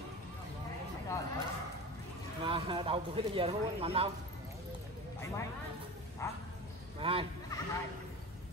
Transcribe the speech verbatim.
Mà đầu buổi tới giờ nó có mạnh đâu? Bảy mấy? Hả? mười hai.